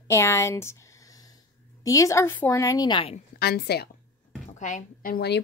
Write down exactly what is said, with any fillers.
And these are four ninety-nine on sale, okay? And when you